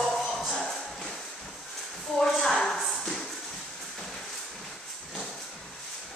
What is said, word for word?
Four times.